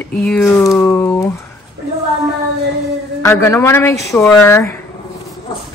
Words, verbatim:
you are gonna want to make sure